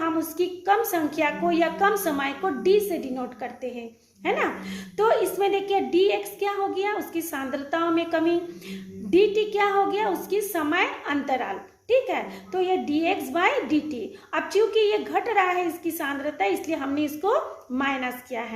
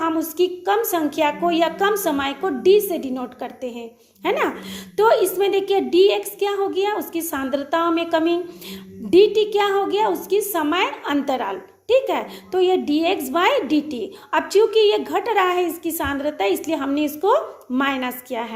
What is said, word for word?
हम उसकी कम संख्या को या कम समय को डी से डिनोट करते हैं, है ना। तो इसमें देखिए डी एक्स क्या हो गया, उसकी सांद्रता में कमी, डी टी क्या हो गया, उसकी समय अंतराल, ठीक है। तो ये D x by D T, अब चूंकि ये घट रहा है इसकी सांद्रता, इसलिए हमने इसको माइनस किया है।